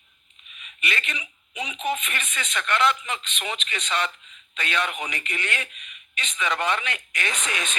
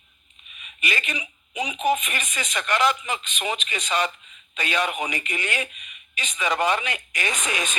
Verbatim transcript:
लेकिन उनको फिर से सकारात्मक सोच के साथ तैयार होने के लिए इस दरबार ने ऐसे ऐसे